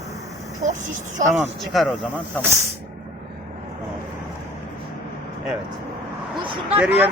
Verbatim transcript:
Çok şişti, çok tamam, şişti. Çıkar o zaman, tamam. Tamam. Evet. Bu şundan